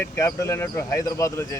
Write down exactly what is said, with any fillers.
capital అయినటువంటి హైదరాబాద్లో చేసి